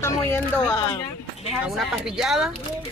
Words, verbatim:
Estamos yendo a, a una parrillada